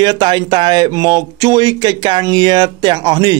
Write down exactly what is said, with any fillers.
តែងតែមកជួយកិច្ចការងារទាំងអស់នេះ